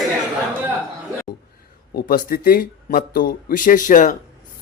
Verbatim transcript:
ಉಪಸ್ಥಿತಿ ಮತ್ತು ವಿಶೇಷ